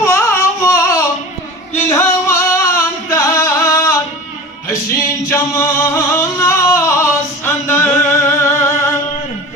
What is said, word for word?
هشين جمال